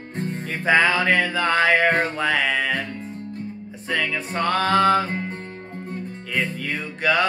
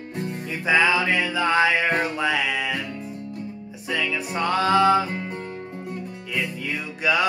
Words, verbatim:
He found in Ireland, I sing a song, if you go.